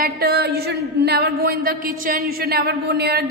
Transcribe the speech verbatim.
that uh, you should never go in the kitchen, you should never go near